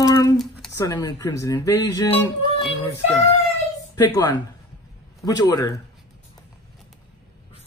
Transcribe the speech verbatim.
Sun and Crimson Invasion. Let's go. Pick one. Which order?